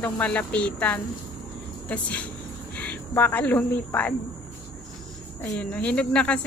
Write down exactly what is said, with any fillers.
Itong malapitan kasi baka lumipad. Ayun, hinog na kasi